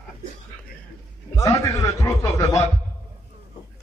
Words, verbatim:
That is the truth of the matter.